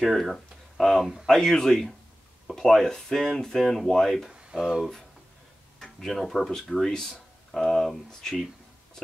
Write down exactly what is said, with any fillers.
carrier. Um, I usually apply a thin, thin wipe of general purpose grease. Um, it's cheap.